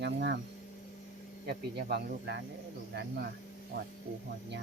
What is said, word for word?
งามๆอย่าปิดอย่าบังลูกหลานเด้อลูกหลานมาหอดปูหอดยา